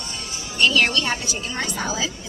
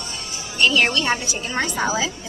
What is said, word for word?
And here we have the chicken marsala.